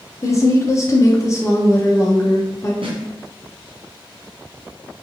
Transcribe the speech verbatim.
It is needless to make this long letter longer.